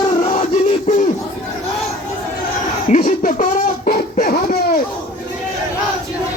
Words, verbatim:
রাজনীতি নিষিদ্ধ করা করতে হবে।